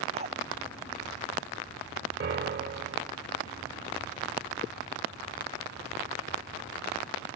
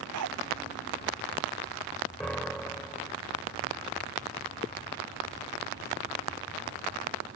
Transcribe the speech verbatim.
(no speech)